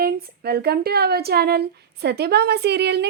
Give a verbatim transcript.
Friends, welcome to our channel. Satyabhama సీరియల్ని